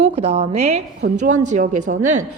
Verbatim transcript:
그 다음에 건조한 지역에서는